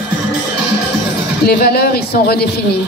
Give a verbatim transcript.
Les valeurs y sont redéfinies.